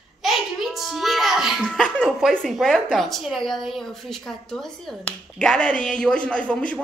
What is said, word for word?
Ei, que mentira! Não foi cinquenta? Mentira, galerinha, eu fiz quatorze anos. Galerinha, e hoje nós vamos